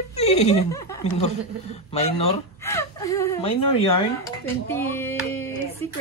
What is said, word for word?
Minor. Minor. Minor yarn. twenty-six.